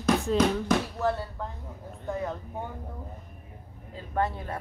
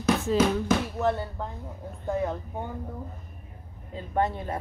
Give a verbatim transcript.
Sí. Igual el baño está ahí al fondo. El baño y la